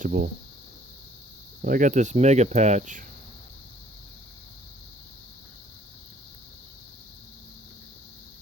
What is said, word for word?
I got this mega patch.